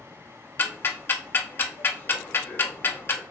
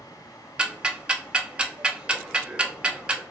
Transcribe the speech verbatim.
(no speech)